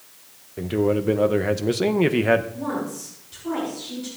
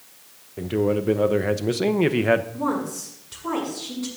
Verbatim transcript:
Think there would have been other heads missing if he had... Once, twice, she...